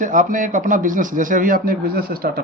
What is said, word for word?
आपने एक अपना बिजनेस, जैसे अभी आपने एक बिजनेस स्टार्टअप